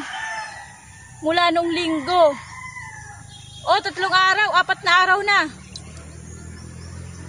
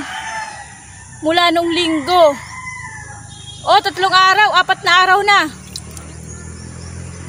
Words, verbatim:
Mula nung linggo. O, tatlong araw, apat na araw na.